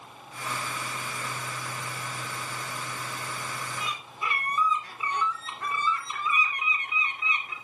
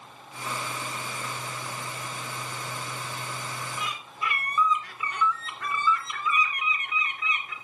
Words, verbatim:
(no speech)